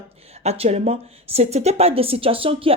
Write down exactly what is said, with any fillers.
actuellement, ce n'était pas des situations qui